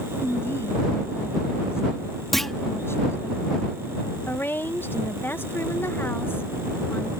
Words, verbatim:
Arranged in the best room in the house on